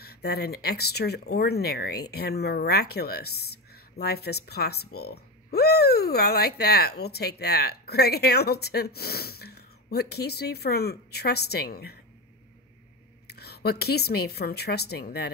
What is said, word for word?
that an extraordinary and miraculous life is possible. Woo! I like that. We'll take that. Greg Hamilton. What keeps me from trusting? What keeps me from trusting that